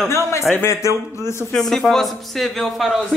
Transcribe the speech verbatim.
Não, mas... Aí se... meteu esse filme se no farol. Se fosse pra você ver o farolzinho...